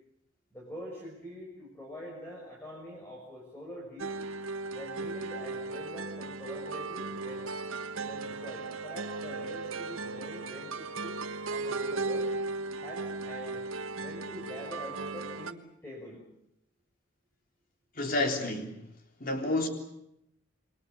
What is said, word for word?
The goal should be to provide the autonomy of a solo deep that needed and present for collaborative with when required. Perhaps the real skill is knowing when to put away the work hats and when to gather around the tea table. Precisely. The most